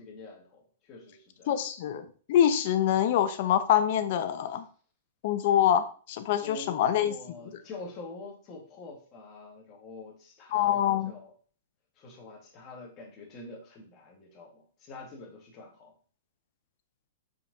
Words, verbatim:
个念头，确实是这样。确实，历史能有什么方面的工作？什么就什么类型的？教授做 P O F 啊，然后其他的好像，说实话，其他的感觉真的很难，你知道吗？其他基本都是转行。